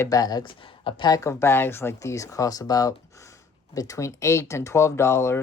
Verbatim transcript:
bags. A pack of bags like these costs about between eight and twelve dollars.